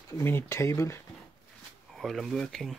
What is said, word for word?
mini table while I'm working.